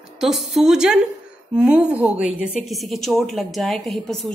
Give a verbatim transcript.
तो सूजन मूव हो गई, जैसे किसी के चोट लग जाए, कहीं पर सूजन